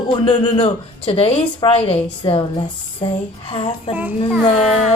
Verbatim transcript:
Oh no no no. Today is Friday, so let's say have a nice